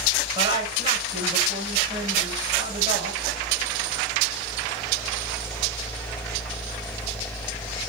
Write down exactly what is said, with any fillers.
But I smacked him before he turned and started off.